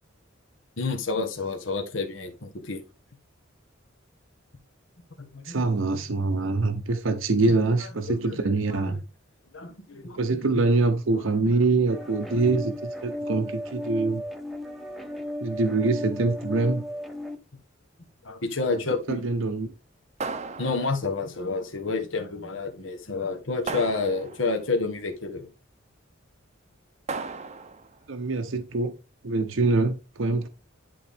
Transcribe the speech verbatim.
Hmm, ça va, ça va, ça va très bien de ton côté. Ça va, ça va. Un peu fatigué là. J'ai passé toute la nuit à, j'ai passé toute la nuit à programmer, à coder. C'était très compliqué de, de débugger certains problèmes. Et tu as, tu as J'ai pas pu. bien dormi. Non, moi ça va, ça va. C'est vrai, j'étais un peu malade, mais ça va. Toi, tu as, tu as, tu as dormi avec quelle heure? J'ai dormi assez tôt, vingt et une heures, point.